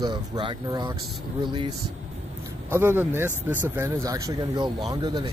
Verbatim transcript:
of Ragnarok's release. Other than this, this event is actually going to go longer than it